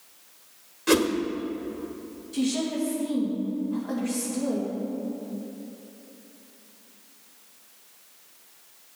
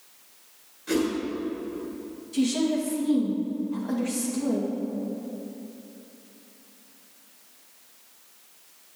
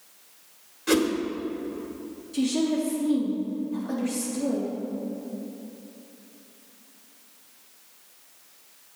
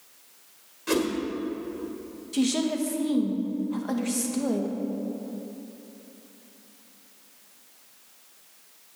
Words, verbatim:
She should have seen, have understood.